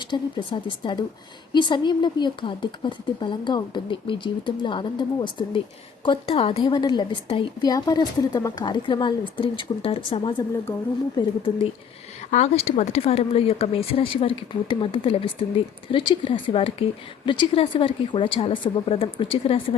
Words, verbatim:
ఇష్టాన్ని ప్రసాదిస్తాడు. ఈ సమయంలో మీ యొక్క ఆర్థిక పరిస్థితి బలంగా ఉంటుంది. మీ జీవితంలో ఆనందము వస్తుంది. కొత్త ఆదాయ వనరులు లభిస్తాయి. వ్యాపారస్తులు తమ కార్యక్రమాలను విస్తరించుకుంటారు. సమాజంలో గౌరవము పెరుగుతుంది. ఆగస్టు మొదటి వారంలో ఈ యొక్క మేషరాశి వారికి పూర్తి మద్దతు లభిస్తుంది. వృశ్చిక రాశి వారికి వృశ్చిక రాశి వారికి కూడా చాలా శుభప్రదం. వృశ్చిక రాశి